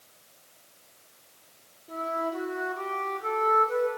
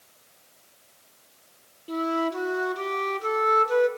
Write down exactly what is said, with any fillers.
(no speech)